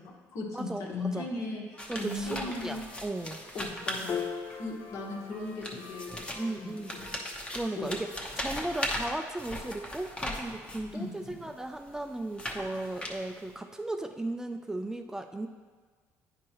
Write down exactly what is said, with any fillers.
그거 진짜 맞아, 맞아. 인생의 그건 좀 추억이야. 어. 어, 맞아. 그, 나는 그런 게 되게 음, 음. 그러니까 이게 전부 다 다 같은 옷을 입고 같은 그 공동체 생활을 한다는 거에 그 같은 옷을 입는 그 의미가 있,